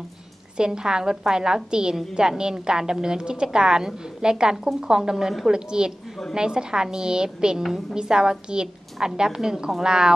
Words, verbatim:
เส้นทางรถไฟลาวจีนจะเน้นการดำเนินกิจการและการคุ้มครองดำเนินธุรกิจในสถานีเป็นวิศวกิจอันดับหนึ่งของลาว